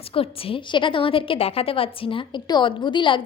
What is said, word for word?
করছে সেটা তোমাদেরকে দেখাতে পাচ্ছি না, একটু অদ্ভুতই লাগছে।